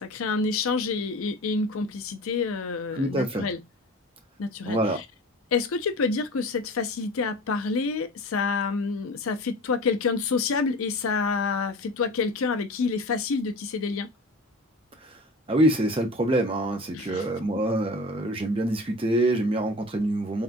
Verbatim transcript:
Ça crée un échange et et et une complicité, heu, Tout à fait. naturelle naturelle. Voilà. Est-ce que tu peux dire que cette facilité à parler, ça, mmh, ça fait de toi quelqu'un de sociable et ça fait de toi quelqu'un avec qui il est facile de tisser des liens? Ah oui, c'est ça le problème, hein, c'est que moi, heu, j'aime bien discuter, j'aime bien rencontrer du nouveau monde.